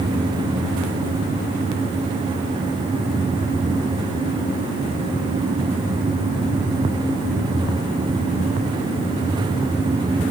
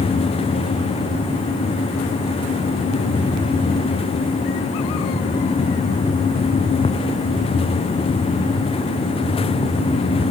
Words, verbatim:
(no speech)